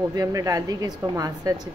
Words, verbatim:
वो भी हमने डाल दी कि इसको मास्टर अच्छी